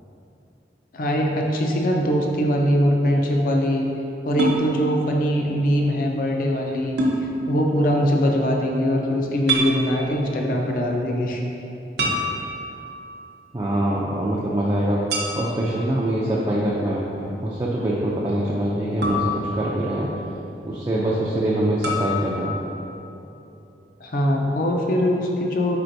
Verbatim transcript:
हाँ, एक अच्छी-सी ना दोस्ती वाली और फ्रेंडशिप वाली और एक तो जो फ़नी मीम है बर्थडे वाली, वो पूरा मुझे बजवा देंगे और फिर उसकी वीडियो बना के इंस्टाग्राम पे डाल देंगे। हाँ, और मतलब मज़ा आएगा। और स्पेशली ना हमें ये सरप्राइज़ रखना है, उससे तो बिल्कुल पता नहीं चलना चाहिए कि हम ऐसा कुछ कर भी रहे हैं। उससे बस उसी दिन हमें सरप्राइज़ रखना है। हाँ, और फिर उसके जो